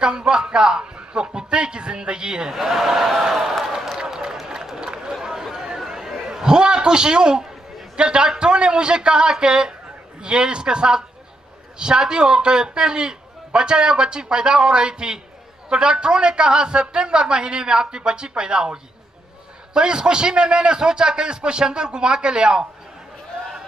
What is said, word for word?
कम वक्त का तो कुत्ते की जिंदगी है। हुआ कुछ यूं कि डॉक्टरों ने मुझे कहा कि ये इसके साथ शादी होकर पहली बच्चा या बच्ची पैदा हो रही थी, तो डॉक्टरों ने कहा सितंबर महीने में आपकी बच्ची पैदा होगी। तो इस खुशी में मैंने सोचा कि इसको सिंदूर घुमा के ले आओ।